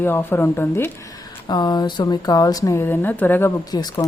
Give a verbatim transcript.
Offer ఉంటుంది. So మీకు కావాల్సిన ఏదైనా త్వరగా బుక్ చేసుకోండి.